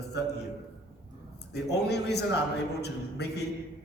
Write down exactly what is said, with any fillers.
the third year. The only reason I'm able to make it